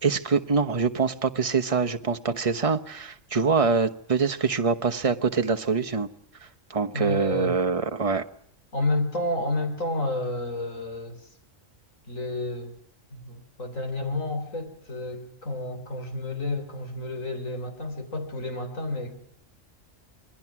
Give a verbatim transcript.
Est-ce que non, je pense pas que c'est ça. Je pense pas que c'est ça. Tu vois, euh, peut-être que tu vas passer à côté de la solution. Donc, Mais euh, ouais. en même temps, en même temps, euh, les... bah, dernièrement, en fait, euh, quand, quand je me lève, quand je me levais les matins, c'est pas tous les matins, mais